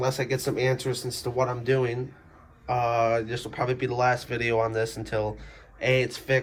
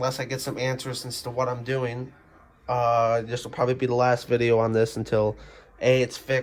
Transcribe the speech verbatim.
unless I get some answers as to what I'm doing. Uh, this will probably be the last video on this until A, it's fixed.